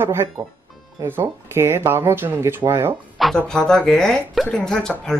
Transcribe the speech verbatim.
로 할 거. 그래서 이렇게 나눠주는 게 좋아요. 먼저 바닥에 크림 살짝 발라